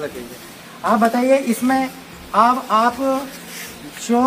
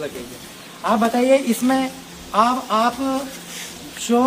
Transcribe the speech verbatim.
बताइए आप बताइए इसमें अब आप शो